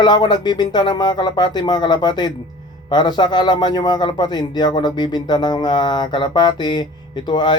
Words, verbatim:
Wala ako nagbibinta ng mga kalapati, mga kalapatid. Para sa kaalaman nyo mga kalapati, hindi ako nagbibinta ng uh, kalapati. Ito ay